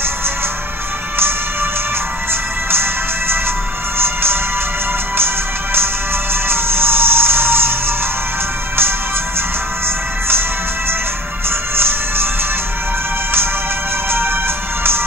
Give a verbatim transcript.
(no speech)